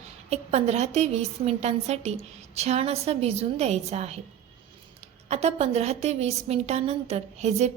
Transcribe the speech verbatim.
एक पंधरा ते वीस मिनिटांसाठी छान असं भिजून द्यायचं आहे. आता पंधरा ते वीस मिनिटांनंतर हे जे